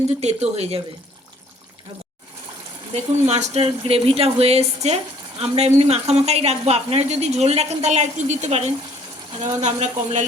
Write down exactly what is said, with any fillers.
কিন্তু তেতো হয়ে যাবে। দেখুন মাছটার গ্রেভিটা হয়ে এসছে। আমরা এমনি মাখা মাখাই রাখবো, আপনারা যদি ঝোল রাখেন তাহলে একটু দিতে পারেন, আমরা কমলা